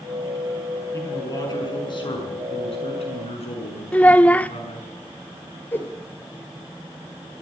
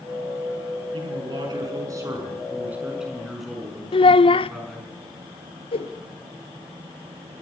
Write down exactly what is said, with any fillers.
Even the logic of the servant, who was thirteen years old in twenty twenty-five,